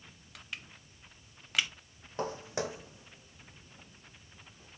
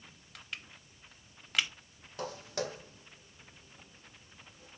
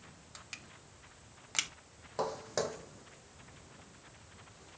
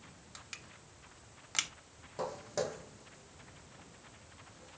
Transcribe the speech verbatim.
(no speech)